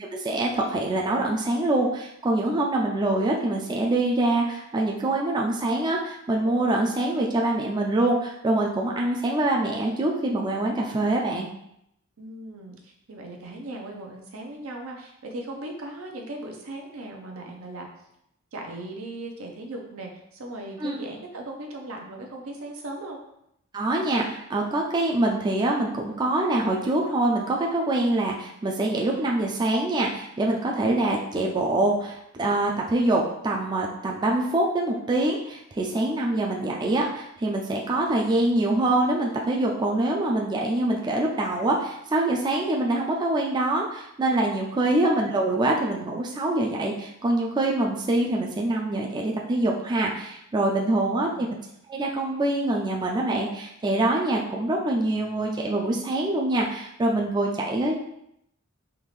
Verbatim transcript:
thì mình sẽ thực hiện là nấu đồ ăn sáng luôn. Còn những hôm nào mình lười á, thì mình sẽ đi ra, ờ, những cái quán bán đồ ăn sáng á, mình mua đồ ăn sáng về cho ba mẹ mình luôn, rồi mình cũng ăn sáng với ba mẹ trước khi mà qua quán cà phê á bạn. Ừm, như vậy là cả nhà quây ngồi ăn sáng với nhau ha. Vậy thì không biết có những cái buổi sáng nào mà bạn, gọi là, chạy đi chạy thể dục nè, xong rồi thư Ừm. giãn, hít thở không khí trong lành vào cái không khí sáng sớm hông? Có nha, ờ, có cái mình thì á, mình cũng có là hồi trước thôi, mình có cái thói quen là mình sẽ dậy lúc năm giờ sáng nha, để mình có thể là chạy bộ, ờ, tập thể dục tầm, ờ, tầm ba mươi phút đến một tiếng. Thì sáng năm giờ mình dậy á, thì mình sẽ có thời gian nhiều hơn để mình tập thể dục, còn nếu mà mình dậy như mình kể lúc đầu á, sáu giờ sáng thì mình đã hông có thói quen đó, nên là nhiều khi á, mình lười quá thì mình ngủ sáu giờ dậy, còn nhiều khi mà mình siêng thì mình sẽ năm giờ dậy đi tập thể dục ha. Rồi bình thường á, thì mình sẽ hay ra công viên gần nhà mình á bạn, thì đó nha cũng rất là nhiều người chạy vào buổi sáng luôn nha, rồi mình vừa chạy á